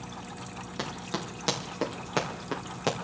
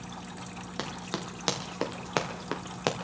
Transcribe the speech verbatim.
(no speech)